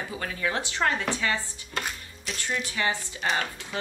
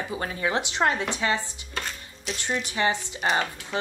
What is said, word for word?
I put one in here. Let's try the test, the true test of